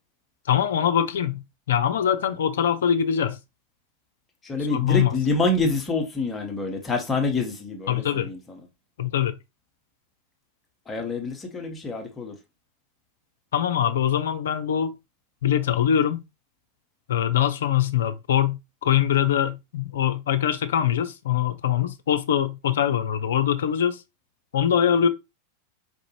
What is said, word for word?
Tamam, ona bakayım. Ya ama zaten o taraflara gideceğiz. Şöyle bir Sorun direkt olmaz. liman gezisi olsun yani böyle. Tersane gezisi gibi Tabii öyle tabii. söyleyeyim sana. Tabii tabii. Ayarlayabilirsek öyle bir şey harika olur. Tamam abi, o zaman ben bu bileti alıyorum. Ee, daha sonrasında Port Coimbra'da o arkadaşla kalmayacağız. Onu tamamız. Oslo otel var orada. Orada kalacağız. Onu da ayarlıyorum.